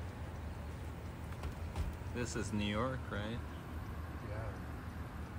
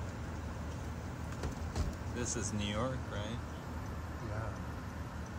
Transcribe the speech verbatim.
This is New York, right?